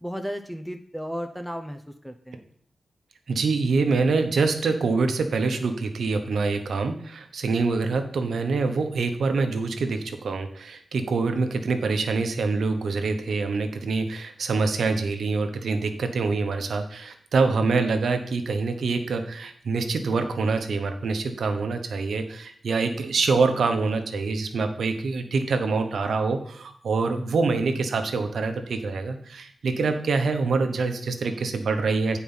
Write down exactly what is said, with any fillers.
बहुत ज़्यादा चिंतित और तनाव महसूस करते हैं? जी, ये मैंने जस्ट कोविड से पहले शुरू की थी अपना ये काम, सिंगिंग वगैरह, तो मैंने वो एक बार मैं जूझ के देख चुका हूँ कि कोविड में कितनी परेशानी से हम लोग गुज़रे थे, हमने कितनी समस्याएँ झेलीं और कितनी दिक्कतें हुई हमारे साथ। तब हमें लगा कि कहीं न कहीं एक निश्चित वर्क होना चाहिए, हमारे पास निश्चित काम होना चाहिए या एक श्योर काम होना चाहिए, जिसमें आपको एक ठीक-ठाक अमाउंट आ रहा हो और वो महीने के हिसाब से होता रहे तो ठीक रहेगा। लेकिन अब क्या है, उम्र ज जिस तरीके से बढ़ रही है